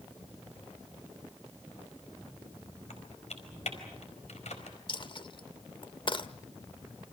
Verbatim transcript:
(no speech)